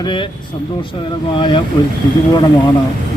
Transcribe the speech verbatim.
വളരെ സന്തോഷകരമായ ഒരു തിരുവോണമാണ്